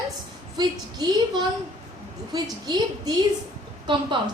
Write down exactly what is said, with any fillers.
which give on which give these compounds.